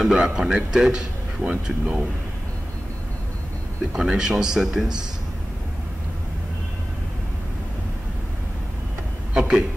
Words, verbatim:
that are connected, if you want to know the connection settings. Okay,